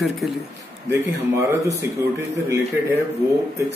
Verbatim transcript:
के लिए। देखिए, हमारा जो सिक्योरिटी से रिलेटेड है वो एक